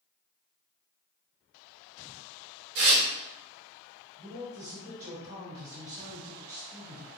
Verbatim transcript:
You want to see the Japan because you're scientific stupid.